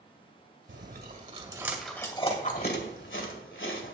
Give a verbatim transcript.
(no speech)